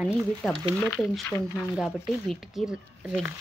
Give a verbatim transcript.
కానీ ఇవి టబ్బుల్లో పెంచుకుంటున్నాం కాబట్టి వీటికి